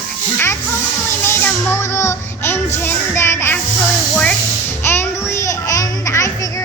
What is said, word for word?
At home, we made a model engine that actually works, and we and I figured